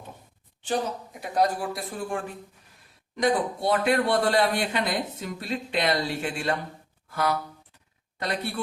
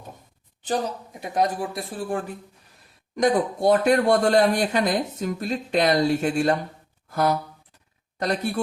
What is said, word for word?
চলো একটা কাজ করতে শুরু করে দিই। দেখো কটের বদলে আমি এখানে সিম্পলি ট্যান লিখে দিলাম। হ্যাঁ, তাহলে কি